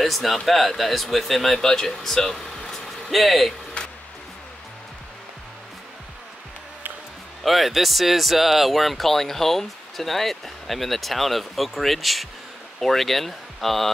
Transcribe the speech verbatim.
That is not bad. That is within my budget, so yay! Alright, this is uh, where I'm calling home tonight. I'm in the town of Oak Ridge, Oregon. Um,